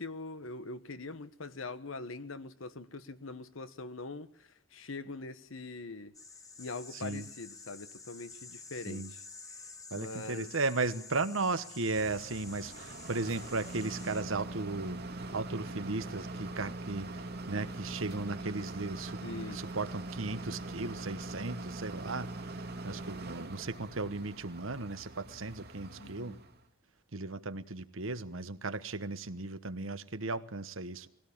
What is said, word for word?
eu, eu, eu queria muito fazer algo além da musculação, porque eu sinto na musculação não chego nesse, em algo Sim, parecido, sabe? É totalmente sim. diferente. Olha que interessante. É, Mas, mas para nós que é assim, mas por exemplo, aqueles caras auto autorofilistas que, ca- que, né, que chegam naqueles eles su- que sim, suportam quinhentos quilos, seiscentos, sei lá. Acho que eu não sei quanto é o limite humano, né? Se é quatrocentos ou quinhentos quilos de levantamento de peso, mas um cara que chega nesse nível também, eu acho que ele alcança isso.